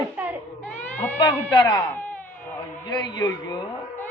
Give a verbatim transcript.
அப்பா கொடுத்தாரா? ஐயோ